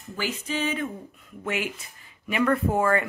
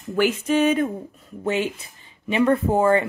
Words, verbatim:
Wasted Weight number four